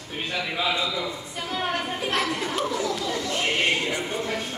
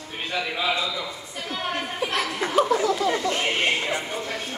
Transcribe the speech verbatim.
Devi arrivare al